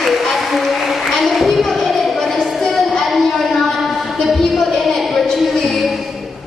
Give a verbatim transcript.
And the people in it, whether still in Edinburgh or not, the people in it were truly